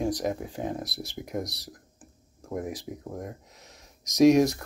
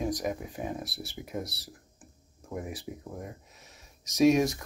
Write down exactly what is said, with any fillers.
It's Epiphanes, is because the way they speak over there. See his